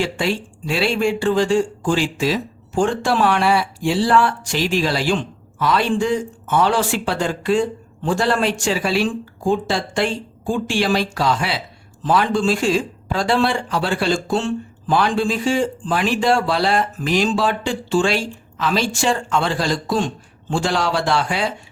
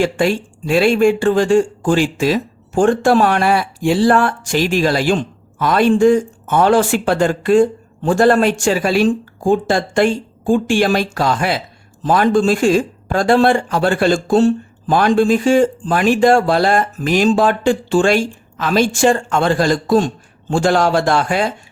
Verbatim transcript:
த்தை நிறைவேற்றுவது குறித்து பொருத்தமான எல்லா செய்திகளையும் ஆய்ந்து ஆலோசிப்பதற்கு முதலமைச்சர்களின் கூட்டத்தை கூட்டியமைக்காக மாண்புமிகு பிரதமர் அவர்களுக்கும் மாண்புமிகு மனித வள மேம்பாட்டுத்துறை அமைச்சர் அவர்களுக்கும் முதலாவதாக